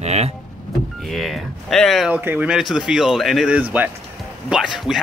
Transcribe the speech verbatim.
Eh? Yeah. Hey, okay, we made it to the field and it is wet, but we have